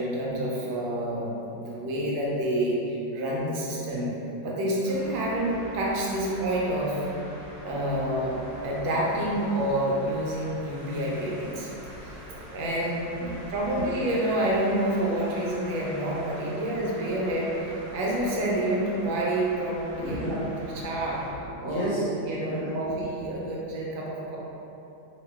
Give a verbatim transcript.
in terms of uh, the way that they run the system, but they still haven't touched this point of uh, adapting or using U P I payments. And probably, you know, I don't know for what reason they have not, but India is way ahead. As you said, even to buy probably a cha or, Yes. you know, a coffee, a good uh, cup of coffee